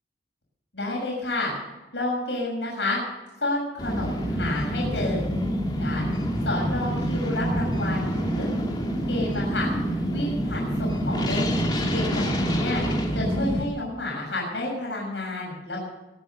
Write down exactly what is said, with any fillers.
ได้เลยค่ะลองเกมนะคะซ่อนขนมหาให้เจอนะคะสอนรอคิวรับรางวัลหรือเกมอะค่ะวิ่งผ่านส่งของเล่นเกมแบบนี้เนี่ยจะช่วยให้น้องหมาค่ะได้พลังงานแล้ว